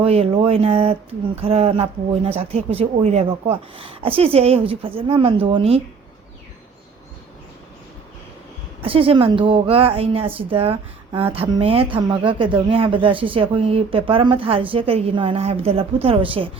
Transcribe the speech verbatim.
yellow ꯑꯣꯏꯅ ꯈꯔ ꯅꯥꯄꯨ ꯑꯣꯏꯅ ꯆꯥꯛꯊꯦꯛꯄꯁꯦ ꯑꯣꯏꯔꯦꯕꯀꯣ ꯑꯁꯤꯁꯦ ꯑꯩ ꯍꯧꯖꯤꯛ ꯐꯖꯅ ꯃꯟꯗꯣꯛꯑꯅꯤ ꯑꯁꯤꯁꯦ ꯃꯟꯗꯣꯛꯑꯒ ꯑꯩꯅ ꯑꯁꯤꯗ ꯊꯝꯃꯦ ꯊꯝꯃꯒ ꯀꯩꯗꯧꯅꯤ ꯍꯥꯏꯕꯗ ꯑꯁꯤꯁꯦ ꯑꯩꯈꯣꯏꯒꯤ ꯄꯦꯄꯔ ꯑꯃ ꯊꯥꯔꯤꯁꯦ ꯀꯔꯤꯒꯤꯅꯣ ꯍꯥꯏꯅ ꯍꯥꯏꯕꯗ ꯂꯐꯨ ꯊꯔꯣꯁꯦ